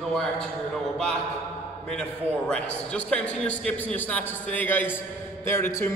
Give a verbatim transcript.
No arch in your lower back, minute four rest. So just counting your skips and your snatches today, guys. They're the two